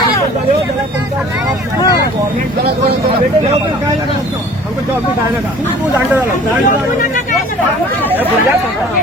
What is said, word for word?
काय